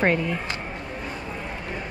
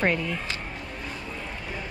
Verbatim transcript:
Pretty.